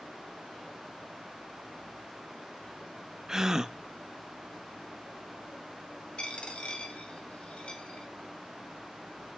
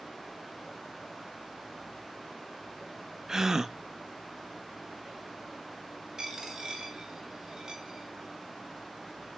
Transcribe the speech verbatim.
(no speech)